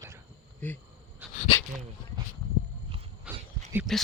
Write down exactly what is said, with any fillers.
Eh. Eh, pes.